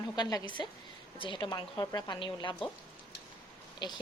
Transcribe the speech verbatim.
শুকান লাগিছে যেহেতু মাংসৰ পৰা পানী ওলাব